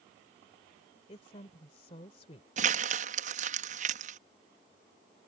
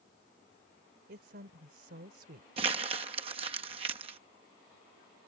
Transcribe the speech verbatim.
It scent was so sweet.